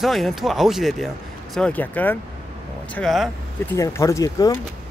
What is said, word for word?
그래서 얘는 토 아웃이 돼야 돼요. 그래서 이렇게 약간 차가 세팅이 벌어지게끔